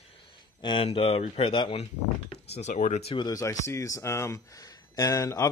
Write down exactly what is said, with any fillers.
and uh, repair that one since I ordered two of those I Cs. Um, and